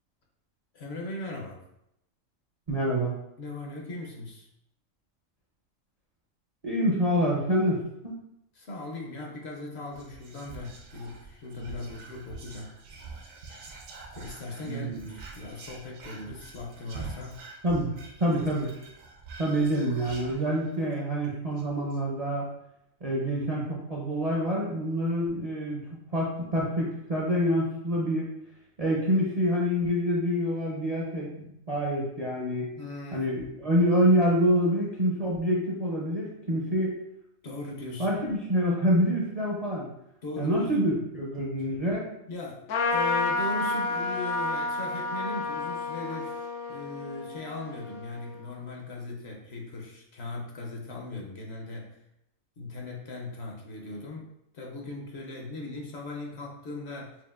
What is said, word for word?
Emre Bey merhaba. Merhaba. Ne var ne yok iyi misiniz? İyiyim sağ ol abi. Sen nasılsın? Sağ olayım ya bir gazete aldım şuradan da bir, şurada biraz oturup okuyacağım. İstersen gel biraz sohbet ederiz vakti varsa. Tabii tabii tabii. Tabii ederim yani. Özellikle hani son zamanlarda e, gelişen çok fazla olay var. Bunların e, çok farklı perspektiflerden yansıtılabilir. E, kimisi hani İngilizce diyorlar bias bias yani. Hmm, Hani ön, ön yargılı olabilir. Kimisi objektif olabilir. Kimisi doğru diyorsun. başka bir şeyler olabilir falan falan. Ya Doğru nasıl diyorsun. gözüküyor gözünüze? Ya e, doğrusu e, itiraf etmeliyim ki uzun süredir e, şey almıyordum. Yani normal gazete, paper, kağıt gazete almıyordum. Genelde internetten takip ediyordum. Da bugün böyle ne bileyim sabahleyin kalktığımda